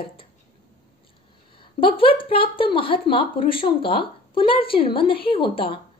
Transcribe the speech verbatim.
भगवत प्राप्त महात्मा पुरुषों का पुनर्जन्म नहीं होता।